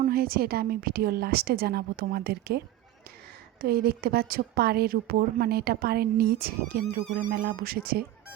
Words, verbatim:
কেমন হয়েছে এটা আমি ভিডিওর লাস্টে জানাবো তোমাদেরকে। তো এই দেখতে পাচ্ছ পাড়ের উপর, মানে এটা পাড়ের নিচ কেন্দ্র করে মেলা বসেছে।